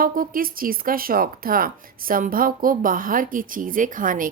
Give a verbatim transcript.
संभव को किस चीज़ का शौक था? संभव को बाहर की चीज़ें खाने